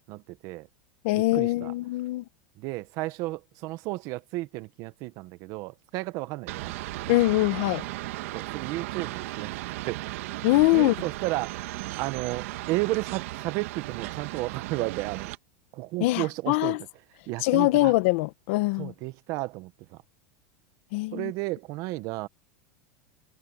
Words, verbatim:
なってて、えびっくりした。ー、で、最初、その装置がついてるのに気がついたんだけど、使い方わかんないじゃない。うんうん、はい。そう、それ YouTube で調べて、うん。そしたら、あの、英語でしゃ喋っててもちゃんとわかるわけ。あの、ここをえ、こうして押してあるって。やっー、違うてみたら、言語でも。うそう、ん。できたと思ってさ。えそれー、で、この間、